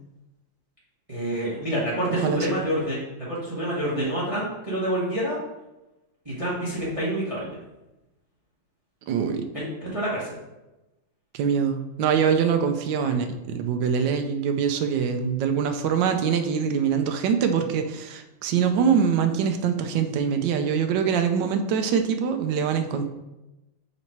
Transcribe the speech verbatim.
Eh, mira, la Corte Suprema, le orde- la Corte Suprema le ordenó a Trump que lo devolviera y Trump dice que está inubicable. Uy, En- Entró a la cárcel. qué miedo. No, yo, yo no confío en él. Bukele, yo, yo pienso que de alguna forma tiene que ir eliminando gente porque si no, ¿cómo mantienes tanta gente ahí metida? Yo, yo creo que en algún momento ese tipo le van a encontrar